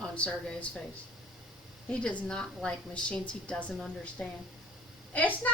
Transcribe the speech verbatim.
on Sergey's face. He does not like machines he doesn't understand. It's not